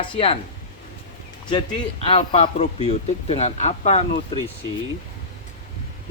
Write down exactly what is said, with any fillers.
Kasian. Jadi alfa probiotik dengan apa nutrisi